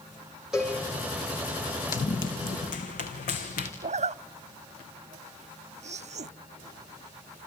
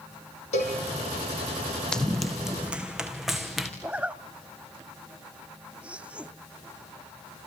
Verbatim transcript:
(no speech)